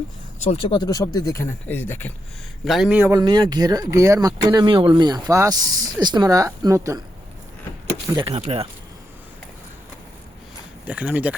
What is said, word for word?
চলছে কতটুকু শব্দ দেখে নেন। এই যে দেখেন গাড়ি মি অবল মিয়া ঘের গিয়ার মাক্কেনে মি অবল মিয়া ফার্স্ট ইস্তেমারা নতুন দেখেন আপনারা দেখেন আমি দেখ